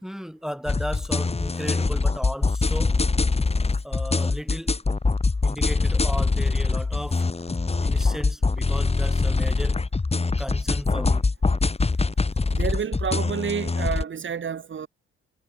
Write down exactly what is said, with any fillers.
Hmm, uh, that does sound incredible, but also uh, little indicated. Are there a lot of innocence because that's a major concern for me. There will probably uh, beside of uh,